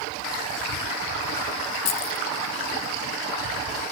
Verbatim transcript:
(no speech)